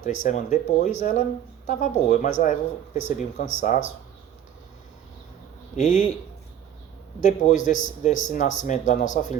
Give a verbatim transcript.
Três semanas depois, ela estava boa, mas a Eva percebia um cansaço. E depois desse, desse nascimento da nossa filha,